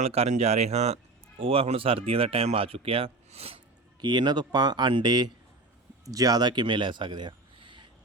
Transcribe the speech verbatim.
ਕਰਨ ਜਾ ਰਹੇ ਹਾਂ ਉਹ ਆ ਹੁਣ ਸਰਦੀਆਂ ਦਾ ਟਾਈਮ ਆ ਚੁੱਕਿਆ ਕਿ ਇਹਨਾਂ ਤੋਂ ਆਪਾਂ ਆਂਡੇ ज़्यादा किमें लै सकते हैं।